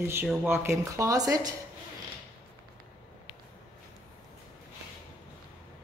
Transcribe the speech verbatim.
is your walk-in closet.